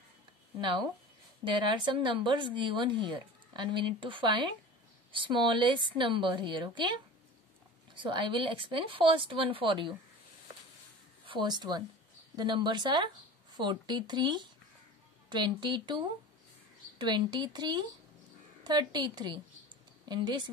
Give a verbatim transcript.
Now there are some numbers given here and we need to find smallest number here. Okay, so I will explain first one for you. First one, the numbers are forty-three, twenty-two, twenty-three, thirty-three. In this